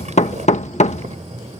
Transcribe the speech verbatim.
(no speech)